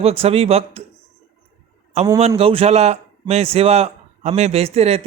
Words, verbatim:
लगभग सभी भक्त अमूमन गौशाला में सेवा हमें भेजते रहते